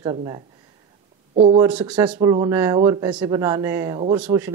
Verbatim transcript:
करना है, over successful होना है, ओवर पैसे बनाने हैं, ओवर सोशल